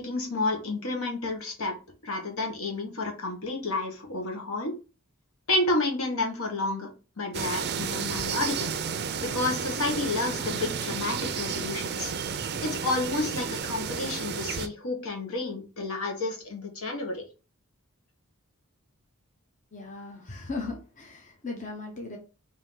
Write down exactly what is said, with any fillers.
taking small incremental step rather than aiming for a complete life overhaul tend to maintain them for longer, but they are more periodic because society loves the big dramatic resolutions. It's almost like a competition to see who can dream the largest in the January. Yeah, the dramatic